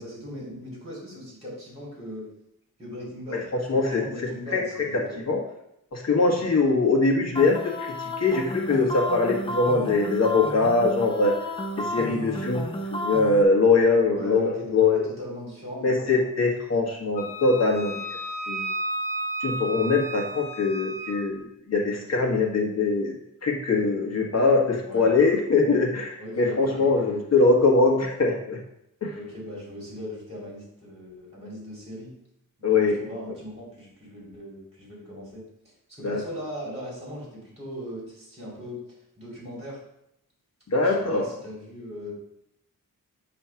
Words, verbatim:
c'est tout, mais, mais du coup, est-ce que c'est aussi captivant que, que Breaking Bad? Ouais, franchement, c'est c'est très très captivant. Parce que moi aussi, au, au début, je l'ai un peu critiqué. J'ai cru que ça parlait plus ou moins des, des avocats, genre euh, des séries de films, euh, Lawyer, Ouais, Law and ouais, Lawyer. totalement Mais différent. c'était franchement totalement différent. Tu, tu ne te rends même pas compte que, que il y a des scams, il y a des, des trucs que je vais pas te spoiler. Mais Ok, franchement, bah, euh, je te le recommande. ok, bah, je vais aussi le rajouter à ma liste, euh, à ma liste de séries. Bah, tu Oui. vois, un petit moment, puis, je- puis je vais le, puis je vais le commencer. Parce que perso, D'ac- là, là récemment, j'étais plutôt euh, tu sais, style un peu documentaire. Je sais pas si D'accord. t'as vu. euh,